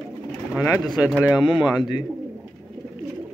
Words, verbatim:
انا عندي صيد هلا يا مو ما عندي.